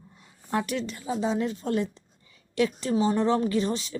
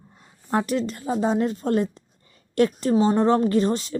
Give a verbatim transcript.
মাটির ঢেলা দানের ফলে একটি মনোরম গৃহ সে